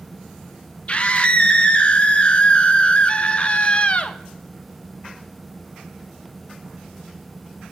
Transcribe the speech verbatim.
(no speech)